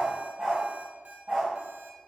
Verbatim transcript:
(no speech)